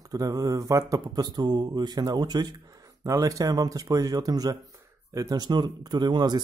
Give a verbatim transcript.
które warto po prostu się nauczyć. No ale chciałem Wam też powiedzieć o tym, że ten sznur, który u nas jest